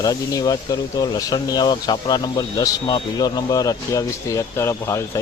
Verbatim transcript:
હરાજીની વાત કરું તો લસણની આવક છાપરા નંબર દસમાં પિલોર નંબર અઠ્યાવીસથી એક તરફ હાલ થઈ